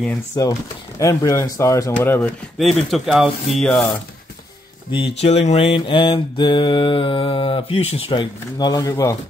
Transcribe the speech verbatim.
and so and Brilliant Stars and whatever. They even took out the uh, the Chilling Reign and the Fusion Strike. No longer, well,